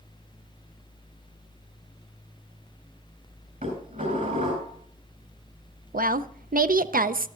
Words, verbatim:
Well, maybe it does.